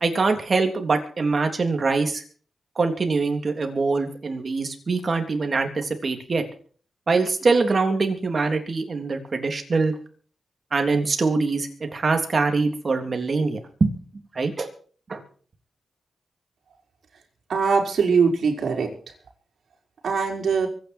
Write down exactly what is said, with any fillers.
I can't help but imagine rice continuing to evolve in ways we can't even anticipate yet, while still grounding humanity in the traditional and in stories it has carried for millennia, right? Absolutely correct. And uh,